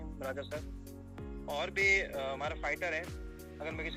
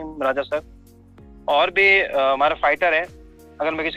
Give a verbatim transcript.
राजा sir, और भी हमारा फाइटर है, अगर मैं किसी